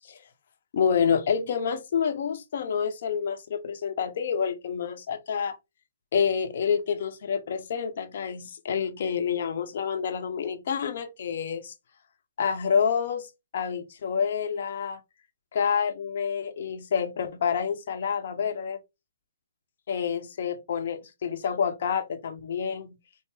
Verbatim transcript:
Bueno, el que más me gusta no es el más representativo, el que más acá, eh, el que nos representa acá es el que le llamamos la bandera dominicana, que es arroz, habichuela, carne y se prepara ensalada verde, eh, se pone, se utiliza aguacate también,